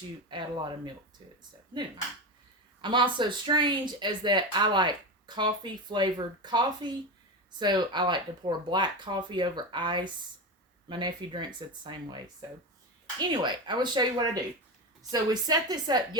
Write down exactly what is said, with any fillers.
you add a lot of milk to it and stuff. Never mind. I'm also strange as that I like coffee flavored coffee. So I like to pour black coffee over ice. My nephew drinks it the same way. So anyway, I will show you what I do. So we set this up